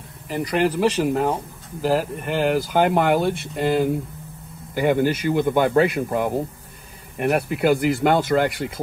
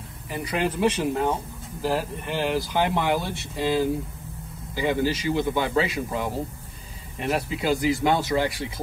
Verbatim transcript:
and transmission mount that has high mileage, and they have an issue with a vibration problem, and that's because these mounts are actually